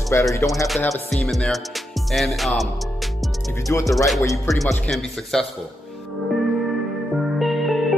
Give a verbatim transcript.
better. You don't have to have a seam in there. And um, if you do it the right way, you pretty much can be successful.